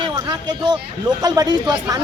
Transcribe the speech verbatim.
वहाँ के जो लोकल बॉडी जो स्थानीय